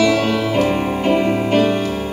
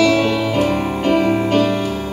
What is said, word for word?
(no speech)